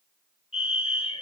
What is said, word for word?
(no speech)